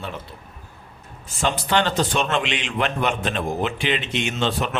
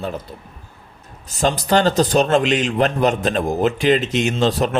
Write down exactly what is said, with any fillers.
നടത്തും. സംസ്ഥാനത്ത് സ്വർണ്ണവിലയിൽ വൻ വർധനവ്. ഒറ്റയടിക്ക് ഇന്ന് സ്വർണ്ണ